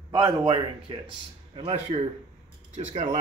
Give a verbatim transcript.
buy the wiring kits. Unless you're just got a lot